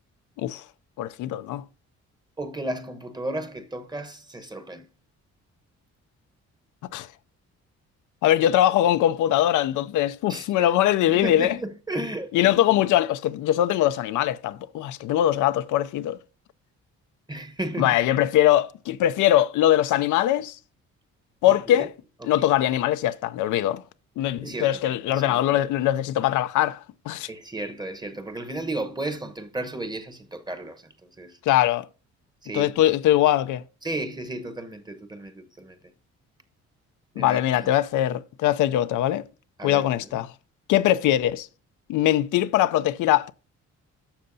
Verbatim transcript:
Uf, pobrecito, ¿no? O que las computadoras que tocas se estropeen. A ver, yo trabajo con computadora, entonces, uf, me lo pones difícil, ¿eh? Y no toco mucho. ani- Es que yo solo tengo dos animales tampoco. Uf, es que tengo dos gatos, pobrecitos. Vale, yo prefiero, qui- prefiero lo de los animales Ok, porque ok. no tocaría animales y ya está, me olvido. Me- Es Pero es cierto, que el es ordenador cierto. lo, lo necesito para trabajar. Es cierto, es cierto. Porque al final digo, puedes contemplar su belleza sin tocarlos. Entonces, Claro. Entonces, ¿tú, sí, tú igual o qué? sí, sí, sí, totalmente, totalmente, totalmente. Vale, Eh, mira, te voy a hacer, te voy a hacer yo otra, ¿vale? a Cuidado ver, con dime. esta. ¿Qué prefieres? ¿Mentir para proteger a,